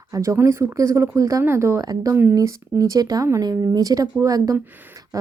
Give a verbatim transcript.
আর যখনই স্যুটকেসগুলো খুলতাম না তো একদম নিচ নিচেটা মানে মেঝেটা পুরো একদম